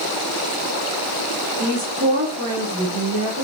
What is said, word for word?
These poor friends would never